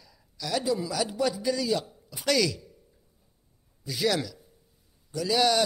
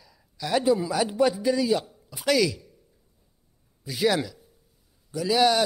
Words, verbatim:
عندهم عند بوات الدرية فقيه في الجامع، قال لي